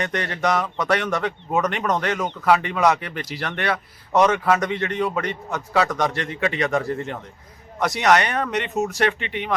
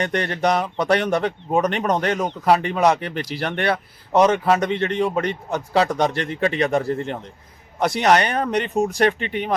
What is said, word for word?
ਤੇ ਜਿੱਦਾਂ ਪਤਾ ਹੀ ਹੁੰਦਾ ਵੀ ਗੁੜ ਨਹੀਂ ਬਣਾਉਂਦੇ ਲੋਕ, ਖੰਡ ਹੀ ਮਿਲਾ ਕੇ ਵੇਚੀ ਜਾਂਦੇ ਆ ਔਰ ਖੰਡ ਵੀ ਜਿਹੜੀ ਉਹ ਬੜੀ ਘੱਟ ਦਰਜੇ ਦੀ, ਘਟੀਆ ਦਰਜੇ ਦੀ ਲਿਆਉਂਦੇ। ਅਸੀਂ ਆਏ ਆ, ਮੇਰੀ ਫੂਡ ਸੇਫਟੀ ਟੀਮ